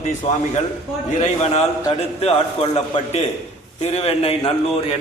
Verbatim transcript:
சுவாமிகள் இறைவனால் தடுத்து ஆட்கொள்ளப்பட்டு திருவெண்ணை நல்லூர்